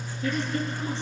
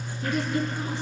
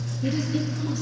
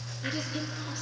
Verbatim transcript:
It is impossible.